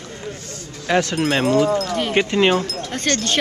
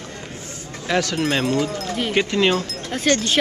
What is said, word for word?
एहसन महमूद कितने हो?